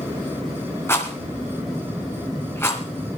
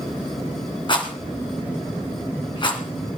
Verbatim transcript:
(no speech)